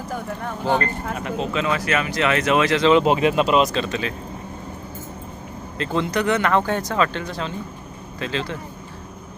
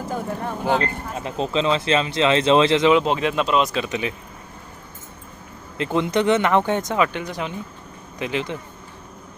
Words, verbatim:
आता कोकणवासी आमचे आहे जवळच्या जवळ बोगद्यातनं प्रवास करतले. ते कोणतं ग नाव काय याचं हॉटेलचं शावनी ते होतं